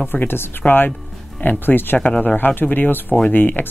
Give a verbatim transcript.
Don't forget to subscribe, and please check out other how-to videos for the